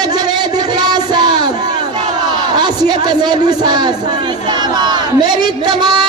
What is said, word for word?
जवेद इखलास साहब, आसिया कनौली साहब, मेरी तमाम